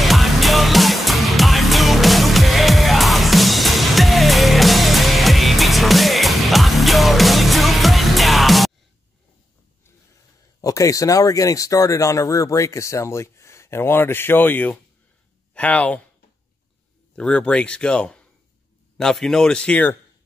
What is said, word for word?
Okay, so now we're getting started on the rear brake assembly, and I wanted to show you how the rear brakes go. Now, if you notice here,